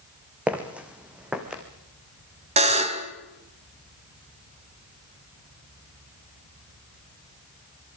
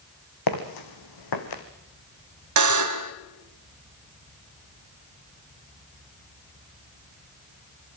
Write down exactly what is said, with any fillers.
(no speech)